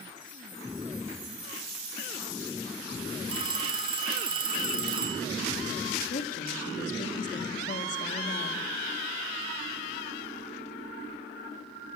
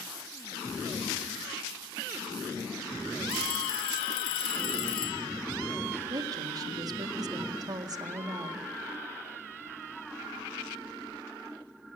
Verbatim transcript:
This bridge is the controls by alarm.